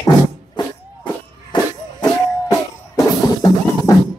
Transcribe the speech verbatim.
(no speech)